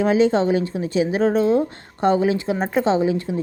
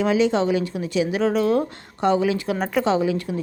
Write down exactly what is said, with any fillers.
మళ్ళీ కౌగిలించుకుంది. చంద్రుడు కౌగిలించుకున్నట్లు కౌగిలించుకుంది.